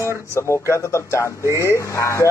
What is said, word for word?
Semoga tetap cantik.